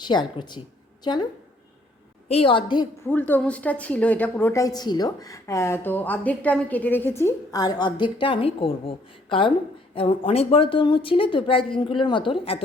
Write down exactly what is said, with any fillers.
Share করছি। চলো, এই অর্ধেক ফুল তরমুজটা ছিল, এটা পুরোটাই ছিল, তো অর্ধেকটা আমি কেটে রেখেছি আর অর্ধেকটা আমি করব, কারণ অনেক বড় তরমুজ ছিল তো প্রায় তিন কিলোর মতন, এত